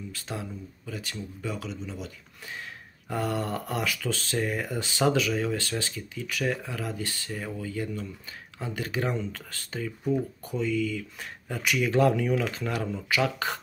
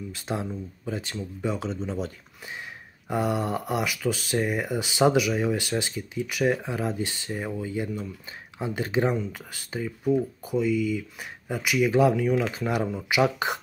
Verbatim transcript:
stan u, recimo, Beogradu na vodi. A, a što se sadržaja ove sveske tiče, radi se o jednom underground stripu koji, čiji je glavni junak naravno Chuck,